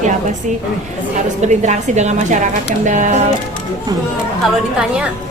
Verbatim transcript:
Siapa sih harus berinteraksi dengan masyarakat Kendal? Hmm. Kalau ditanya